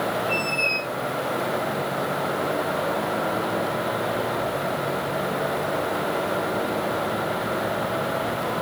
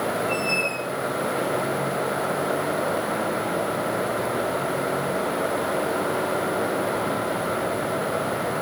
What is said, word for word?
(no speech)